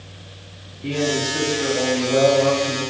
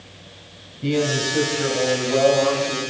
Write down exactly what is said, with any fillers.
He has a sister and well, actually,